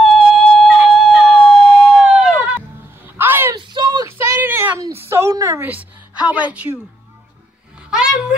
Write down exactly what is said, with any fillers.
Mexico! I am so excited and I'm so nervous. How yeah. about you? I am